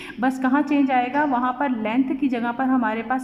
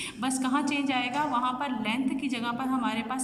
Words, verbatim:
बस कहाँ चेंज आएगा, वहाँ पर लेंथ की जगह पर हमारे पास